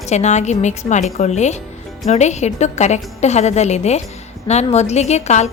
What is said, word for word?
ಚೆನ್ನಾಗಿ ಮಿಕ್ಸ್ ಮಾಡಿಕೊಳ್ಳಿ. ನೋಡಿ ಹಿಟ್ಟು ಕರೆಕ್ಟ್ ಹದದಲ್ಲಿದೆ. ನಾನು ಮೊದಲಿಗೆ ಕಾಲು